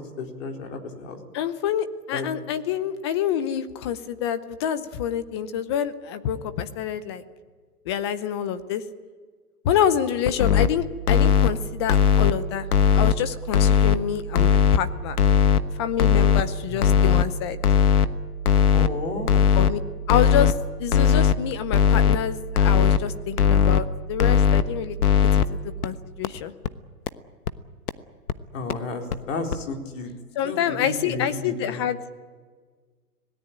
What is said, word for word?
the situation in that person's house. And funny, and, And and I didn't, I didn't really consider. That's the funny thing. It was when I broke up, I started like realizing all of this. When I was in the relationship, I didn't, I didn't consider all of that. I was just considering me and my partner, family members to just stay one side oh, for me. I was just, this was just me and my partners. I was just thinking about the rest. I didn't really put it into consideration. oh, that's that's so cute. Sometimes I see, I see the hard